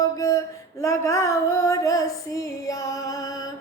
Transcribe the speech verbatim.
लगाओ रसिया।